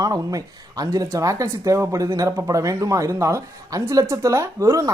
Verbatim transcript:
உண்மை. அஞ்சு லட்சம் வேகன்சி தேவைப்படுது, நிரப்பப்பட வேண்டுமா? இருந்தாலும் அஞ்சு லட்சத்துல வெறும்